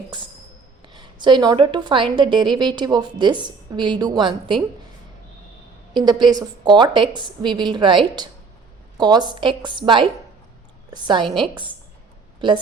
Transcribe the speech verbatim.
x. So in order to find the derivative of this, we will do one thing. In the place of cot x, we will write cos x by sin x